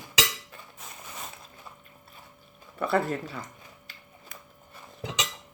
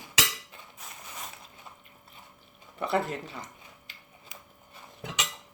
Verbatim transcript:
ก็กระเทียมค่ะ